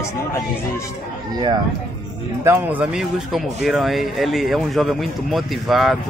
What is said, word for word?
nunca desiste. Yeah. Então, meus amigos, como viram aí, ele é um jovem muito motivado.